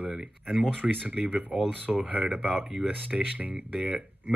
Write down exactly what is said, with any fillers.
And most recently, we've also heard about U S stationing their